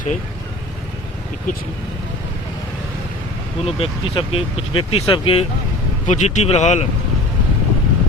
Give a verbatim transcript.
छै कि कुछ कोनो व्यक्ति सबके कुछ व्यक्ति सबके पॉजिटिव रहल